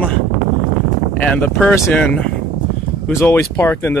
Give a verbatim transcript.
and the person who's always parked in the